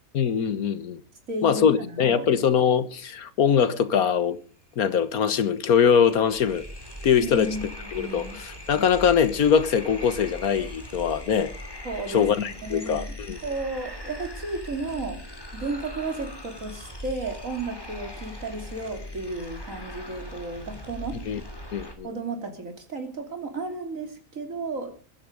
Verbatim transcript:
うんうんうんうん。まあしているそうですね。やっぱりその音楽とかを、なんだろう、楽しむ、教養を楽しむっていう人たちってなってくると、なかなかね、中学生、高校生じゃないのはね、そうですよしょうがないというか、ね。うん。こうやっぱり地域の文化プロジェクトとして音楽を聴いたりしようっていう感じでこう学校のうんうんうん。子どもたちが来たりとかもあるんですけど、